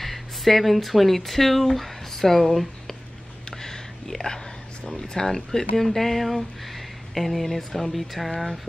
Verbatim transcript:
seven twenty-two. So yeah, it's gonna be time to put them down, and then it's gonna be time for